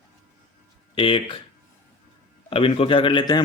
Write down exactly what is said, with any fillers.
एक। अब इनको क्या कर लेते हैं,